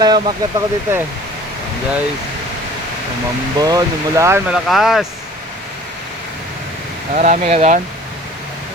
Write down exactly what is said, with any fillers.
Umakyat ako dito eh. Guys, umambon, umulan, malakas. Marami ka doon?